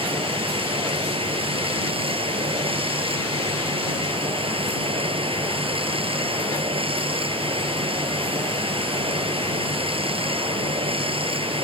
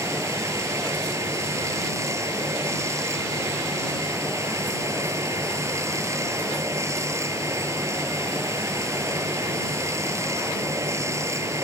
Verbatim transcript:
(no speech)